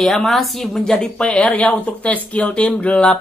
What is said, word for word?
Ya, masih menjadi P R ya untuk tes skill tim delapan.